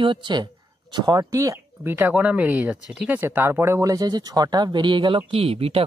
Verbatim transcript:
হচ্ছে ছটি বিটা কণা বেরিয়ে যাচ্ছে, ঠিক আছে। তারপরে বলেছে যে ছটা বেরিয়ে গেল কি বিটা